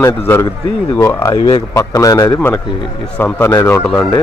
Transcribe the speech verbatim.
అయితే జరుగుద్ది. ఇదిగో హైవే పక్కన అనేది మనకి ఈ సంత అనేది ఉంటుందండి.